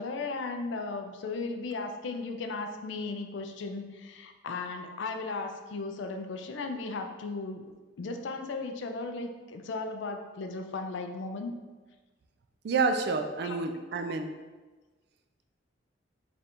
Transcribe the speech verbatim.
and uh, so we will be asking, you can ask me any question and I will ask you a certain question, and we have to just answer each other. Like it's all about little fun light moment. Yeah, sure. I'm I'm in.